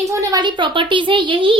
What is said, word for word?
change होने वाली properties है, यही